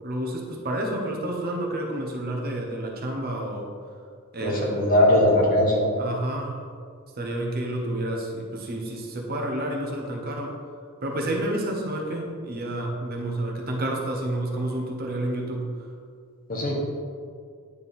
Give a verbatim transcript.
Lo uses pues para eso, que lo estás usando creo como el celular de, de la chamba o La el... secundaria, de emergencia. Ajá, estaría bien que ahí lo tuvieras y pues sí, sí se puede arreglar y no sale tan caro. Pero pues ahí me avisas a ver qué y ya vemos a ver qué tan caro está si no buscamos un tutorial en YouTube. Pues sí.